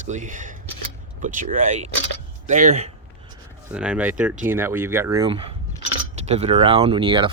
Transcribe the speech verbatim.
basically put you right there for the nine by thirteen. That way you've got room to pivot around when you got a